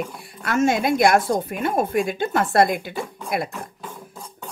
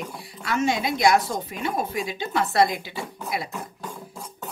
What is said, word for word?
അന്നേരം gas off ചെയ്യണം. Of ചെയ്തിട്ട് മസാല ഇട്ടിട്ട് ഇളക്കുക.